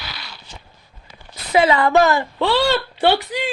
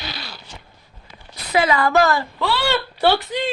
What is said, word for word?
Selamlar. Hop taksi.